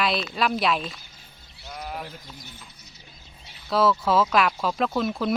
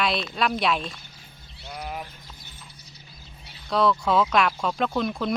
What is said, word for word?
ไอ้ลำใหญ่ก็ขอกราบขอบพระคุณคุณ